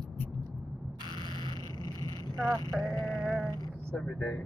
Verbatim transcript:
Traffic every day.